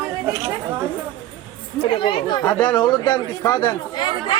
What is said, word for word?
দেন হলুদ দেন, কিছু খাওয়া দেন।